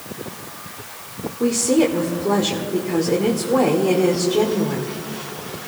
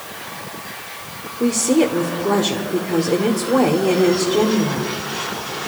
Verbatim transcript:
We see it with pleasure because in its way it is genuine.